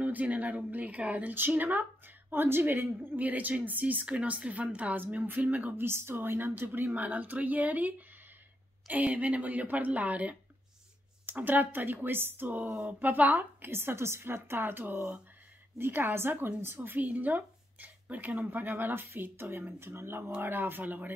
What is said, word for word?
Benvenuti nella rubrica del cinema. Oggi vi recensisco I nostri fantasmi, un film che ho visto in anteprima l'altro ieri e ve ne voglio parlare. Tratta di questo papà che è stato sfrattato di casa con il suo figlio perché non pagava l'affitto, ovviamente non lavora, fa lavorare